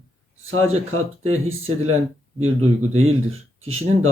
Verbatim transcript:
sadece kalpte hissedilen bir duygu değildir. Kişinin